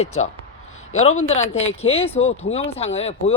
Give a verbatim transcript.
됐죠? 여러분들한테 계속 동영상을 보여